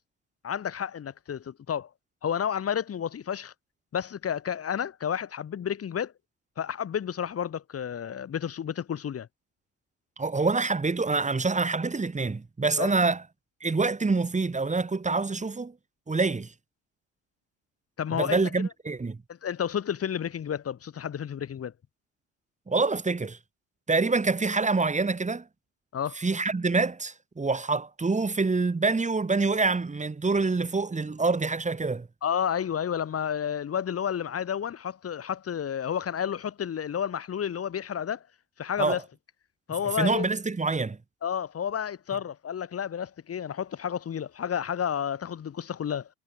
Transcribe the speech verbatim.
عندك حق انك تطور. هو نوعا ما رتمه بطيء فشخ، بس ك... ك... انا كواحد حبيت بريكنج باد، فحبيت بصراحه برضك بيتر سو... بيتر كول سول يعني. هو انا حبيته، انا أنا مش انا حبيت الاثنين، بس اه انا الوقت المفيد او اللي انا كنت عاوز اشوفه قليل، طب ما بس هو ده اللي انت كان كده مضايقني. انت انت وصلت لفين لبريكنج باد؟ طب وصلت لحد فين في بريكنج باد؟ والله ما افتكر، تقريبا كان في حلقة معينة كده، اه في حد مات وحطوه في البانيو، والبانيو وقع من الدور اللي فوق للارض، حاجه شبه كده. اه ايوه ايوه، لما الواد اللي هو اللي معاه دون حط حط هو كان قال له حط اللي هو المحلول اللي هو بيحرق ده في حاجه اه، بلاستيك، فهو في بقى نوع ايه، بلاستيك معين. اه فهو بقى يتصرف، قال لك لا بلاستيك ايه، انا احطه في حاجه طويله، في حاجه حاجه تاخد الجثه كلها.